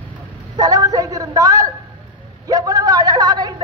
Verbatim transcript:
செலவு செய்திருந்தால் எவ்வளவு அழகாக இந்த